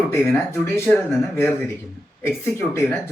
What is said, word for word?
എക്സിക്യൂട്ടീവിനെ ജുഡീഷ്യറിൽ നിന്ന് വേർതിരിക്കുന്നു. എക്സിക്യൂട്ടീവിനെ